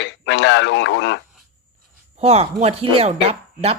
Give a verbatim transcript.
ไม่น่าลงทุนพ่องวดที่แล้วดับดับ